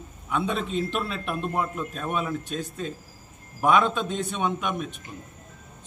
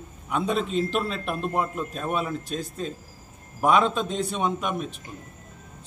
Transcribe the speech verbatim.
అందరికీ ఇంటర్నెట్ అందుబాటులో తేవాలని చేస్తే భారతదేశం అంతా మెచ్చుకుంది.